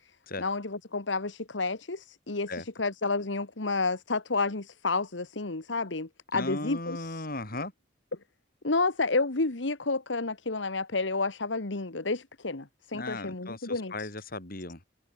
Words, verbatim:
na Certo. onde você comprava chicletes, e esses Certo. chicletes elas vinham com umas tatuagens falsas, assim, sabe, adesivos. Hã, aham. Nossa, eu vivia colocando aquilo na minha pele, eu achava lindo, desde pequena, sempre achei Ah, então muito seus bonito. pais já sabiam.